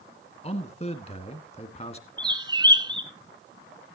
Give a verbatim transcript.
On the third day they passed